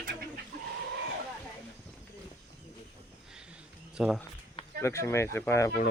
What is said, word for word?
चला लक्ष्मी आईचे पाया पडून